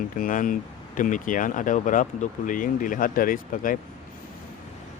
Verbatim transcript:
Dengan demikian ada beberapa bentuk bullying dilihat dari sebagai